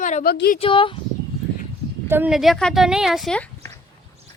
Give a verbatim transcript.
મારો બગીચો તમને દેખાતો નહીં હશે,